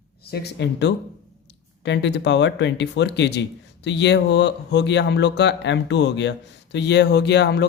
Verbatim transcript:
Six into ten to the power twenty four के जी। तो ये हो हो गया हम लोग का एम टू हो गया। तो ये हो गया हम लोग